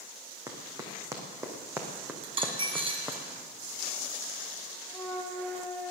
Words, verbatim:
(no speech)